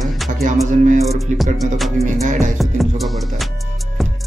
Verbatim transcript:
बाकी अमेजन में और फ्लिपकार्ट में तो काफ़ी महंगा है, ढाई सौ तीन सौ का पड़ता है।